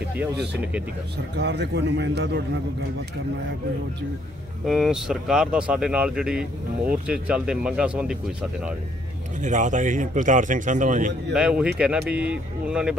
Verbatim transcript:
खेती है उसकी उसी ने खेती कर। सरकार दे कोई नुमाइंदा तुहाडे नाल कोई गलबात करन आया कोई होर जी? सरकार दा साडे नाल जिहड़ी मोर्चे चलदे मंगां संबंधी कोई साडे नाल नहीं। रात आए ही कुलतार सिंह संधवा जी, मैं वही कहना भी उन्होंने